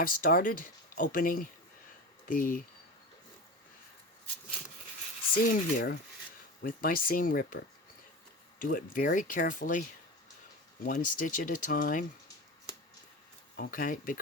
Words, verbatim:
I've started opening the seam here with my seam ripper. Do it very carefully, one stitch at a time, okay, because